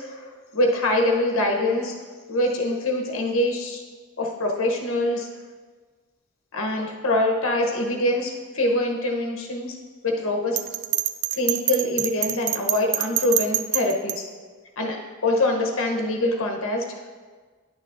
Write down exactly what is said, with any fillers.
with high level guidance, which includes engage of professionals and prioritize evidence favor interventions with robust clinical evidence and avoid unproven therapies, and also understand the legal context